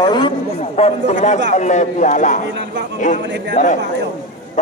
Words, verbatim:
Buat jelas Allah Ta'ala.